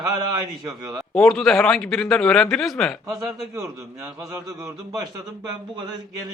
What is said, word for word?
Hala aynı iş yapıyorlar. Ordu'da herhangi birinden öğrendiniz mi? Pazarda gördüm. Yani pazarda gördüm. Başladım ben bu kadar geniş